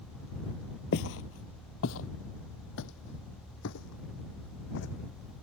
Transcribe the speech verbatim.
(no speech)